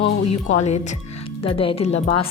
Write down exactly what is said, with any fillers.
you call it, the deity Labas